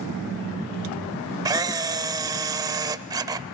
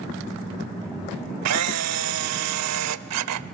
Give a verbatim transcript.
(no speech)